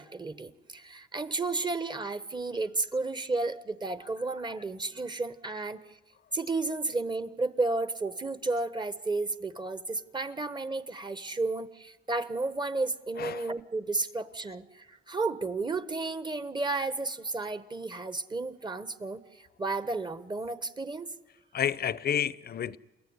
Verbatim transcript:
accountability. And socially, I feel it's crucial that government institution and citizens remain prepared for future crises because this pandemic has shown that no one is immune to disruption. How do you think India as a society has been transformed via the lockdown experience? I agree with